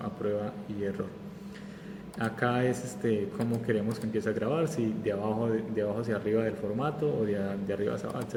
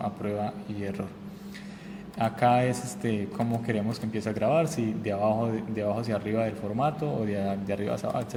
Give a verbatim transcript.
a prueba y error. Acá es este, cómo queremos que empiece a grabar, si de abajo, de, de abajo hacia arriba del formato o de, de arriba hacia abajo,